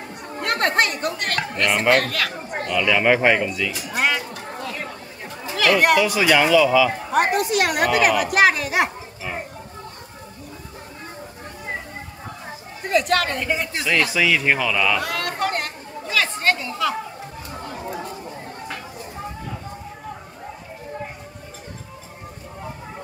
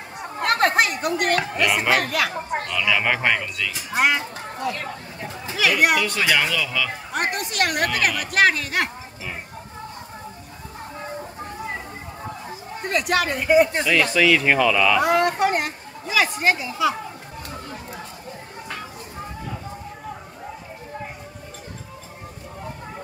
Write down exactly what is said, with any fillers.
两百块一公斤，两百啊，两百块一公斤。啊，对。都都是羊肉哈。啊，都是羊肉，这个我家里的。嗯。这个家里的。生意生意挺好的啊。啊，好点，越来时间更好。